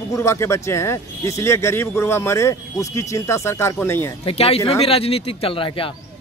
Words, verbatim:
गुरुवा के बच्चे हैं, इसलिए गरीब गुरुवा मरे उसकी चिंता सरकार को नहीं है। तो क्या इसमें भी राजनीतिक चल रहा है क्या?